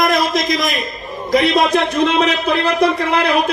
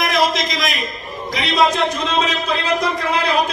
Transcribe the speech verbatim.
होते की नाही, गरीबाच्या जीवनामध्ये परिवर्तन करणारे होते